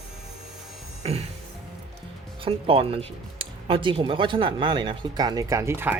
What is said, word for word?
ขั้นตอนมันเอาจริงผมไม่ค่อยถนัดมากเลยนะคือการในการที่ถ่าย